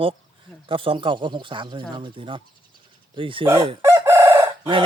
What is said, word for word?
หกกับสองเก้ากับหกสามเท่านั้นเนาะแม่ตีเนาะตัวอีซื้อ